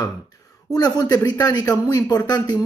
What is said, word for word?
Una fuente británica muy importante y